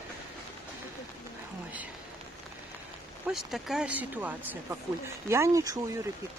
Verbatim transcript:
Ось. Ось така ситуація покуль. Я не чую репетиції.